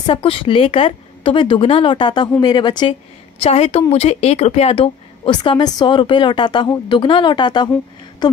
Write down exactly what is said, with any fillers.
सब कुछ लेकर तुम्हें दुगना लौटाता हूँ मेरे बच्चे। चाहे तुम मुझे एक रुपया दो, उसका मैं सौ रुपये लौटाता हूँ, दुगना लौटाता हूँ। तुम